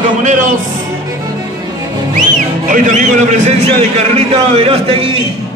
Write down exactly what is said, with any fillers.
Comuneros, hoy también con la presencia de Carlita Verástegui.